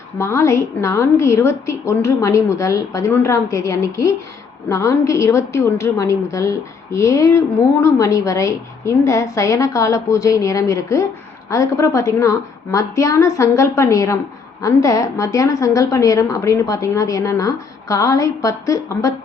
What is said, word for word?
மாலை நான்கு இருபத்தி ஒன்று மணி முதல் பதினொன்றாம் தேதி அன்னைக்கு நான்கு இருபத்தி ஒன்று மணி முதல் ஏழு மூணு மணி வரை இந்த சயனகால பூஜை நேரம் இருக்குது. அதுக்கப்புறம் பார்த்திங்கன்னா மத்தியான சங்கல்ப நேரம். அந்த மத்தியான சங்கல்ப நேரம் அப்படின்னு பார்த்தீங்கன்னா அது என்னென்னா காலை பத்து ஐம்பத்